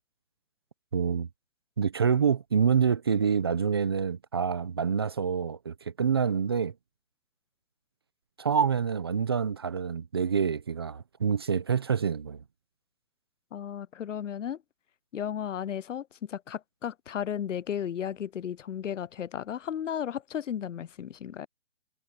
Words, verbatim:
뭐, 근데 결국 인물들끼리 나중에는 다 만나서 이렇게 끝나는데, 처음에는 완전 다른 네 개의 얘기가 동시에 펼쳐지는 거예요. 아 그러면은 영화 안에서 진짜 각각 다른 네 개의 이야기들이 전개가 되다가 하나로 합쳐진단 말씀이신가요?